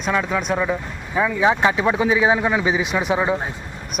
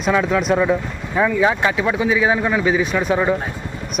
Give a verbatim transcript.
అడుగుతున్నాడు సార్ వాడు. యా కట్టి పట్టుకొని తిరిగేదానికి నన్ను బెదిరిస్తున్నాడు సార్ వాడు.